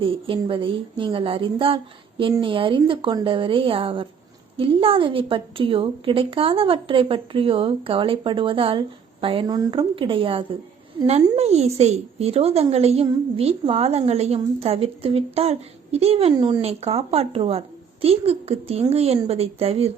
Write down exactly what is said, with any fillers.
என்பதை நீங்கள் அறிந்தால் என்னை அறிந்து கொண்டவரே ஆவர். இல்லாததை பற்றியோ கிடைக்காதவற்றை பற்றியோ கவலைப்படுவதால் பயனொன்றும் கிடையாது. நன்மையை செய், விரோதங்களையும் வீண் வாதங்களையும் தவிர்த்து விட்டால் இறைவன் உன்னை காப்பாற்றுவார். தீங்குக்கு தீங்கு என்பதை தவிர